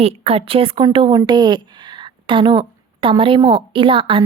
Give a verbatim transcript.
cut చేసుకుంటూ ఉంటే తను తమరేమో ఇలా